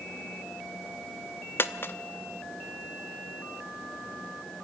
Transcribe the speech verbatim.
(no speech)